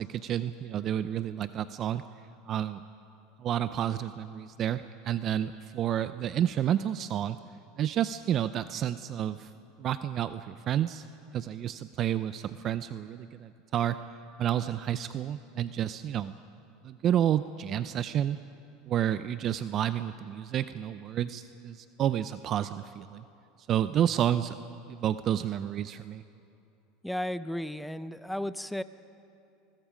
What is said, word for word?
the kitchen. You know, they would really like that song. Um, a lot of positive memories there. And then for the instrumental song, it's just, you know, that sense of rocking out with your friends. Because I used to play with some friends who were really good at guitar when I was in high school, and just, you know, a good old jam session where you're just vibing with the music, no words, is always a positive feeling. So those songs evoke those memories for me. Yeah, I agree. And I would say